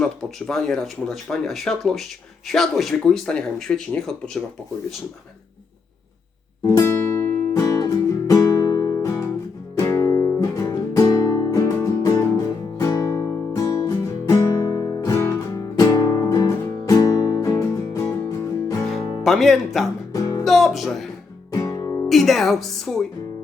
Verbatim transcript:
odpoczywanie, racz mu dać, Panie, a światłość, światłość wiekuista niechaj mu świeci, niech odpoczywa w pokoju wiecznym. Amen. Pamiętam dobrze ideał swój.